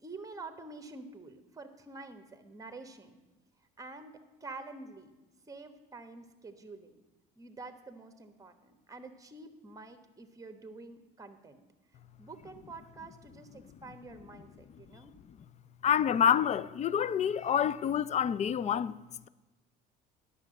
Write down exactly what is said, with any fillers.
email automation tool for clients narration, and Calendly, save time scheduling. You, that's the most important. And a cheap mic if you're doing content. Book and podcast to just expand your mindset, you know. And remember, you don't need all tools on day one.